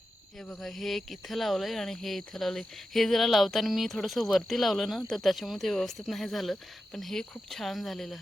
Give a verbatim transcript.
हे बघा, हे एक इथं लावलं आहे आणि हे इथं लावलं आहे. हे जरा लावताना मी थोडंसं वरती लावलं ना, तर त्याच्यामुळे ते व्यवस्थित नाही झालं, पण हे खूप छान झालेलं आहे.